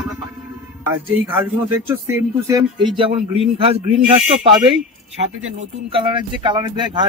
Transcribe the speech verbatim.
আর যেই ঘাসগুলো দেখছো সেম টু সেম এই যেমন গ্রিন ঘাস, গ্রিন ঘাস তো পাবেই, সাথে যে নতুন কালারের যে কালারের ঘাস